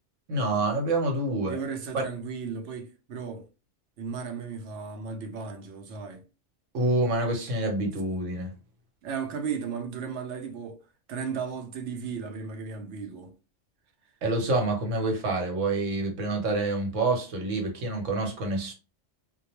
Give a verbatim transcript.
No, ne abbiamo Io due. vorrei stare Poi- tranquillo, poi, bro, il mare a me mi fa mal di pancia, lo sai. Uh, ma è una questione di abitudine. Eh, ho capito, ma dovremmo andare tipo trenta volte di fila prima che mi abituo. E lo so, ma come vuoi fare? Vuoi prenotare un posto lì? Perché io non conosco nessuno.